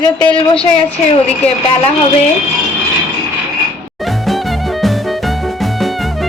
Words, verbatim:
যে তেল বসে গেছে, ওদিকে বেলা হবে।